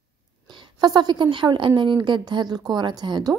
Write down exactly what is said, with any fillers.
فصافي كنحاول انني نقاد هاد الكرات هادو